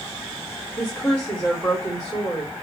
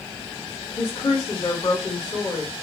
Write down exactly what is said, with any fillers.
His curses are broken sword.